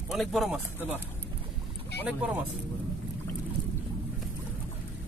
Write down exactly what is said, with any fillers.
অনেক বড় মাছ, অনেক বড় মাছ।